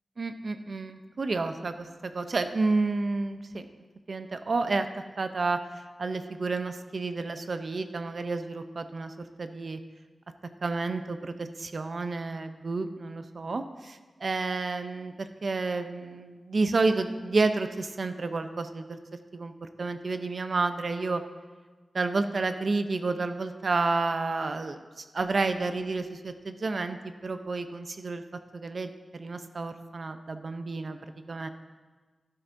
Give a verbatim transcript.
Mh, mh, mh. Curiosa questa co cioè, mhmm, sì, effettivamente o è attaccata alle figure maschili della sua vita, magari ha sviluppato una sorta di attaccamento, protezione, boh, non lo so, ehm, perché, mhmm, di solito dietro c'è sempre qualcosa dietro a certi comportamenti. Vedi mia madre, io talvolta la critico, talvolta, uhm, s avrei da ridire sui suoi atteggiamenti, però poi considero il fatto che lei è rimasta orfana da bambina praticamente.